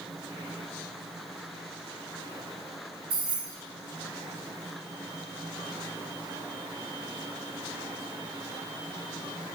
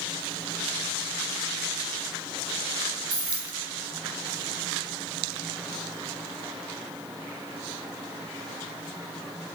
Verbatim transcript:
(no speech)